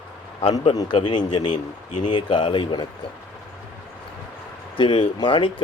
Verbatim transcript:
அன்பன் கவிஞனின் இனிய காலை வணக்கம். திரு மாணிக்க